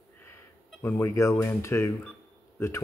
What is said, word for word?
when we go into the